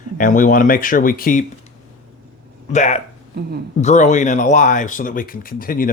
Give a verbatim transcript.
Mm-hmm. And we want to make sure we keep that mm-hmm. growing and alive so that we can continue to